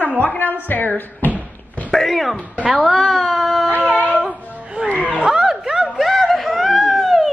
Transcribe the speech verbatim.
I'm walking down the stairs. Bam! Hello! Hi, guys. Oh, go, go!